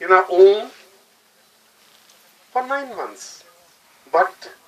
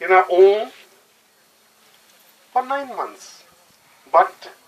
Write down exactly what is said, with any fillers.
in our womb for nine months. But